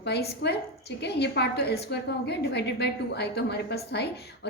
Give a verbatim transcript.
Y square, ठीक है, ये पार्ट तो एल स्क्वायर का हो गया, डिवाइडेड बाय टू आई तो हमारे पास था ही, और